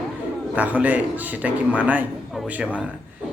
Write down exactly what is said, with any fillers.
তাহলে সেটা কি মানায়? অবশ্যই মানায় না।